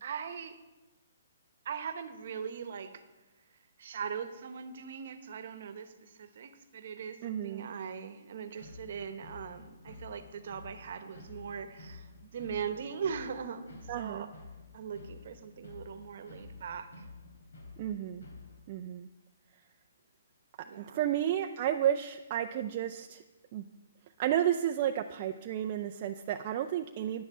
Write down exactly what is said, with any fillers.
I I haven't really like shadowed someone doing it, so I don't know the specifics, but it is something Mhm. I am interested in. Um, I feel like the job I had was more demanding, so Uh-huh. I'm looking for something a little more laid back. Mhm. Mhm. Uh, Yeah. for me, I wish I could just I know this is like a pipe dream in the sense that I don't think any